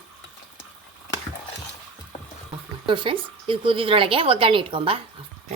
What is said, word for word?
Friends ಇದು ಕುದಿದ್ರೊಳಗೆ ಒಗ್ಗರಣೆ ಇಟ್ಕೊಂಬ.